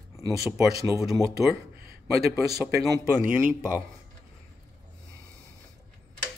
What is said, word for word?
no suporte novo do motor, mas depois é só pegar um paninho e limpar.